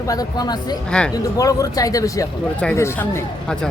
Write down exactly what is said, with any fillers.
বাজার কম আছে, হ্যাঁ, কিন্তু বড় গরুর চাহিদা বেশি এখন চাহিদা সামনে। আচ্ছা,